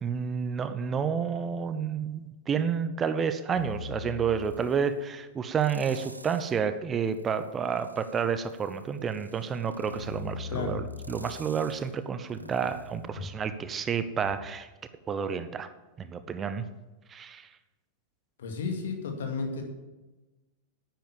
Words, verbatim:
Mm, No, no tienen tal vez años haciendo eso, tal vez usan eh, sustancias para estar de esa forma, ¿tú entiendes? Entonces no creo que sea lo más saludable. No. Lo más saludable es siempre consultar a un profesional que sepa, que te pueda orientar, en mi opinión. Pues sí, sí, totalmente.